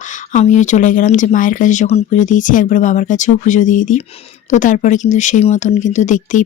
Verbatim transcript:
আমিও চলে গেলাম যে মায়ের কাছে যখন পুজো দিয়েছি একবার বাবার কাছেও পুজো দিয়ে দিই। তো তারপরে কিন্তু সেই মতন কিন্তু দেখতেই